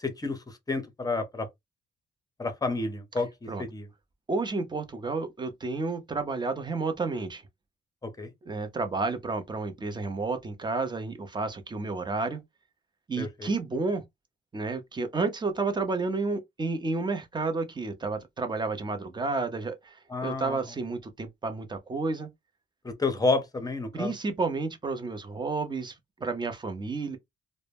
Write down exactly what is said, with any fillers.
você tira o sustento pra pra pra família, qual que Pronto. seria? Hoje em Portugal eu tenho trabalhado remotamente, Ok. né, trabalho pra pra uma empresa remota em casa e eu faço aqui o meu horário, e que Perfeito. bom, né, que antes eu estava trabalhando em um em em um mercado aqui, eu estava trabalhava de madrugada, já eu estava Ah. sem muito tempo pra muita coisa. Para os teus hobbies também, no caso? Principalmente para os meus hobbies, pra minha família.